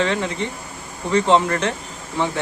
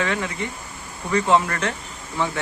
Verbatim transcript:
আর কি খুবই কম রেটে তোমাকে